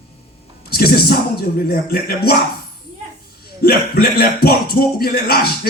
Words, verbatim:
Parce que c'est ça, mon Dieu, les, les, les boivent. Les, les, les poltros ou bien les lâches.